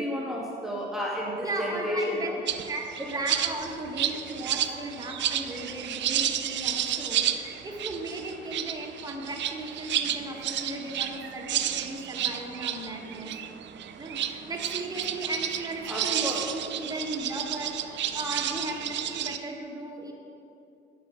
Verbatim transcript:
One of the uh, in this Yeah, what I generation. read that Rat also used to watch will happen with the daily episode. If you made it till the end, congratulations, you can officially become a certificated survivor on that note. Hmm. Like seriously, and if you are Of course. experiencing even double, uh, we have nothing better to do